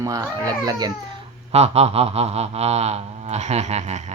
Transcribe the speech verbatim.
malaglag yan. Ha ha ha ha ha ha.